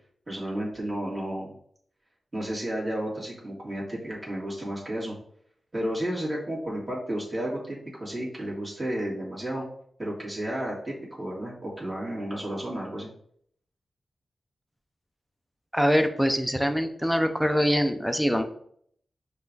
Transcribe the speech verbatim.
Personalmente no, no, no sé si haya otra así como comida típica que me guste más que eso. Pero sí, eso sería como por mi parte. ¿Usted algo típico así que le guste demasiado, pero que sea típico, ¿verdad? O que lo hagan en una sola zona, algo así? A ver, pues sinceramente no recuerdo bien, así, don.